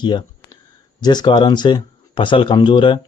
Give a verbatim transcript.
किया, जिस कारण से फसल कमज़ोर है